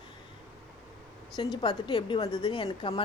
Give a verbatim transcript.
செஞ்சு பார்த்துட்டு எப்படி வந்ததுன்னு எனக்கு கமெண்ட்